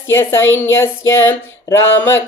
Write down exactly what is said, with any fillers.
सैन्यस्य Ram